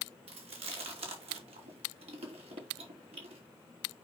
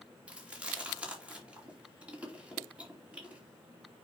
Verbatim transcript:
(no speech)